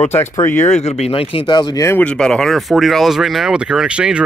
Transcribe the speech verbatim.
Road tax per year is going to be nineteen thousand yen, which is about one hundred forty dollars right now with the current exchange rate.